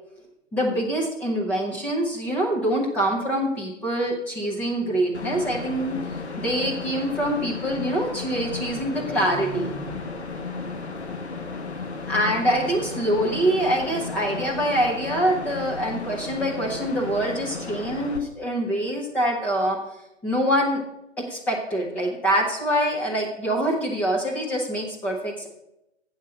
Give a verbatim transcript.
The biggest inventions, you know, don't come from people chasing greatness. I think they came from people, you know, ch- chasing the clarity. And I think slowly, I guess, idea by idea, the and question by question, the world just changed in ways that uh, no one expected. Like that's why, uh, like your curiosity just makes perfect sense.